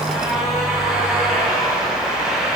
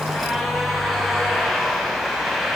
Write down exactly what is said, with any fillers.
(no speech)